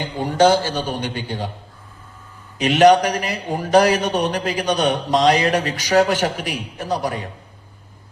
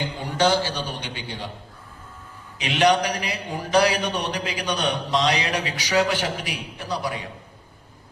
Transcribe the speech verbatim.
ഉണ്ട് എന്ന് തോന്നിപ്പിക്കുക. ഇല്ലാത്തതിനെ ഉണ്ട് എന്ന് തോന്നിപ്പിക്കുന്നത് മായയുടെ വിക്ഷേപ ശക്തി എന്നാ പറയുക.